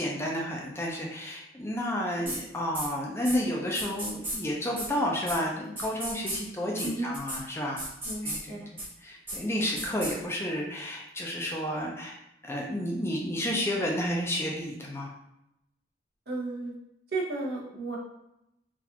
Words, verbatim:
简单得很，但是那哦，那那有的时候也做不到是吧？高中学习多紧张嗯啊，是吧？对嗯，对对。对，历史课也不是就是说，呃，你你你是学文的还是学理的吗？嗯，这个我